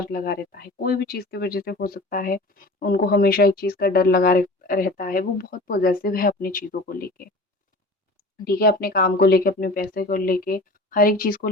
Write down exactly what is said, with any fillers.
लगा रहता है, कोई भी चीज़ की वजह से हो सकता है, उनको हमेशा एक चीज़ का डर लगा रहता है, वो बहुत पॉजेसिव है अपनी चीज़ों को लेके, ठीक है, अपने काम को लेके, अपने पैसे को लेके, हर एक चीज़ को